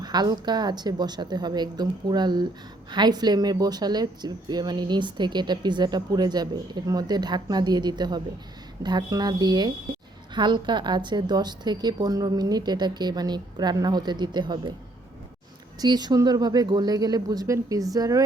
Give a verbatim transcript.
হালকা আছে বসাতে হবে, একদম পুরা হাই ফ্লেমে বসালে মানে নিচ থেকে এটা পিৎজাটা পুড়ে যাবে। এর মধ্যে ঢাকনা দিয়ে দিতে হবে, ঢাকনা দিয়ে হালকা আছে দশ থেকে পনেরো মিনিট এটাকে মানে রান্না হতে দিতে হবে। চিজ সুন্দরভাবে গলে গেলে বুঝবেন পিৎজার